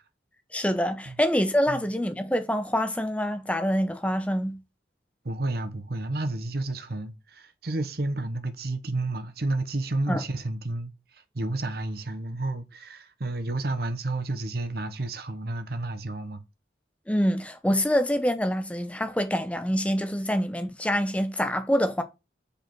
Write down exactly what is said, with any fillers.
是的。哎，你这辣子鸡里面会放花生吗？炸的那个花生？不会呀，不会呀，辣子鸡就是纯，就是先把那个鸡丁嘛，就那个鸡胸肉嗯。切成丁，油炸一下，然后，嗯、油炸完之后就直接拿去炒那个干辣椒嘛。嗯，我吃的这边的辣子鸡，它会改良一些，就是在里面加一些炸过的花。